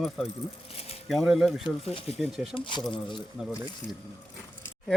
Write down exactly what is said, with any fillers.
സ്ഥാപിക്കുന്നു. ക്യാമറയിലെ വിഷ്വൽസ് കിട്ടിയതിന് ശേഷം തുടർന്ന് നടപടി സ്വീകരിക്കുന്നു.